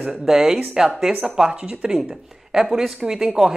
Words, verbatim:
dez é a terça parte de trinta. É por isso que o item correto